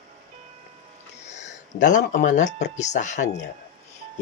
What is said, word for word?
Dalam amanat perpisahannya,